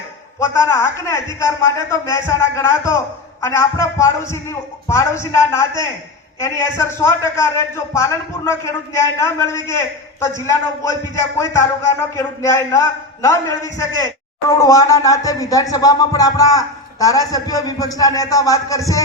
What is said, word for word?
પોતાના હક ને અધિકાર માટે તો મહેસાણા ગણાતો અને આપણે પાડોશીની પાડોશીના નાતે એની અસર સો ટકા રહે. જો પાલનપુરનો ખેડૂત ન્યાય ન મેળવી કે તો જિલ્લાનો કોઈ બીજા કોઈ તાલુકાનો ખેડૂત ન્યાય ન ન મેળવી શકે. હોવાના નાતે વિધાનસભામાં પણ આપણા ધારાસભ્યો વિપક્ષના નેતા વાત કરશે.